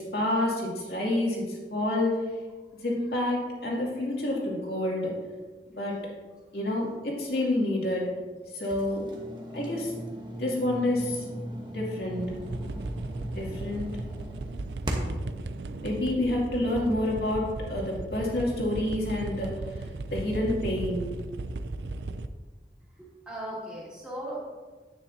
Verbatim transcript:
past, its rise, its fall, its impact, and the future of the gold. But you know, it's really needed. So I guess this one is different. Different. Maybe we have to learn more about uh, the personal stories and uh, the hidden pain. Uh, okay, so